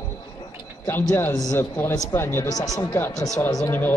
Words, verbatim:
Carl Diaz pour l'Espagne, deux cent quatre sur la zone numéro